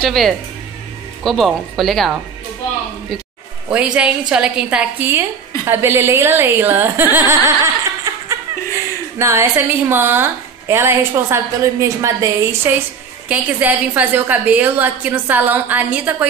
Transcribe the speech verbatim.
Deixa eu ver. Ficou bom, ficou legal. Ficou bom. Oi, gente, olha quem tá aqui. A Beleleila Leila. Não, essa é minha irmã. Ela é responsável pelas minhas madeixas. Quem quiser vir fazer o cabelo aqui no salão Anitta